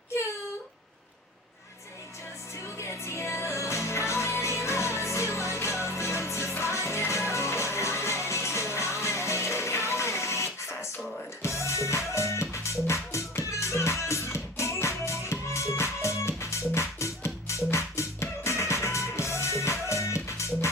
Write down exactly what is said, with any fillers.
two. Just to get to you. How many lovers do I go through to find you? How many, how many, how many? Fast forward.